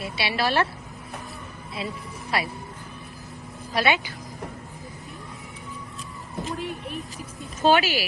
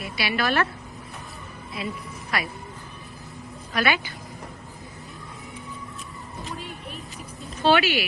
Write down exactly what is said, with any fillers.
ten dollars and five. All right. forty-eight sixty. forty-eight.